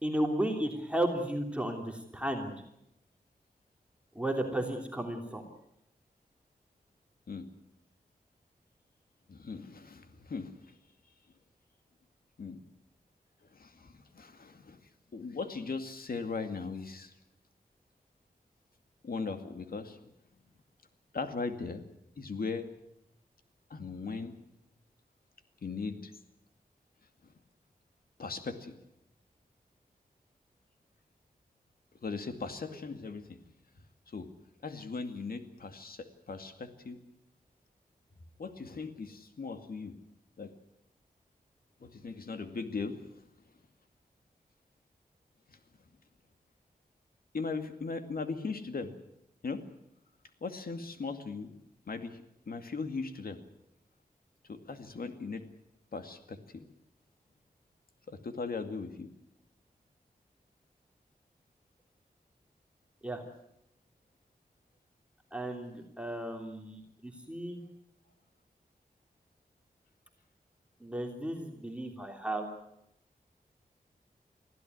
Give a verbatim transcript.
in a way it helps you to understand where the person is coming from. Mm. Mm-hmm. Hmm. Hmm. What you just said right now is wonderful, because that right there is where and when you need perspective. Because they say perception is everything. So that is when you need perce- perspective. What you think is small to you, like what you think is not a big deal, it might be, it might, it might be huge to them. You know, what seems small to you might be might feel huge to them. So that is when you need perspective. So I totally agree with you. Yeah. And um, you see, there's this belief I have